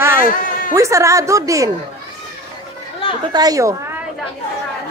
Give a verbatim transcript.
Wow. Uy, sarado din. Ito tayo.